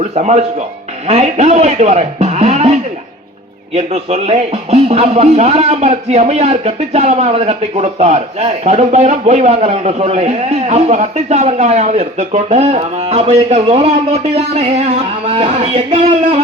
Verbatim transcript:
சமாளிச்சுக்கோ, நான் போயிட்டு வரேன் என்று சொல்ல அப்ப காராமரட்சி அம்மையார் கட்டிச்சாலமானது கட்டி கொடுத்தார். கடும்பயிரம் போய் வாங்கலாம் என்று சொல்லி அப்ப கட்டிச்சாலங்காயாவது எடுத்துக்கொண்டு அப்ப எங்கள் நோலாம் தோட்டிதானே எங்க